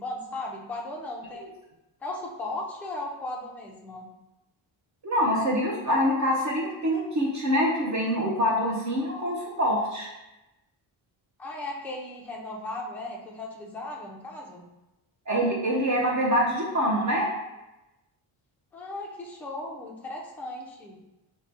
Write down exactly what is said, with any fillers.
Mano, sabe? Coador não. Tem... É o suporte ou é o coador mesmo? Não, seria, aí no caso seria que tem um kit, né? Que vem o coadorzinho com o suporte. Ah, é aquele renovável, é? Que é reutilizável, no caso? Ele, ele é, na verdade, de pano, né? Ah, que show! Interessante.